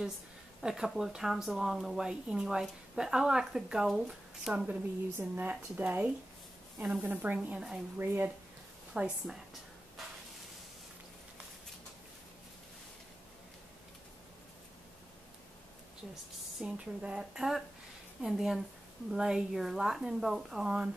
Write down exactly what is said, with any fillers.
a couple of times along the way anyway. But I like the gold, so I'm going to be using that today. And I'm going to bring in a red placemat. Just center that up and then lay your lightning bolt on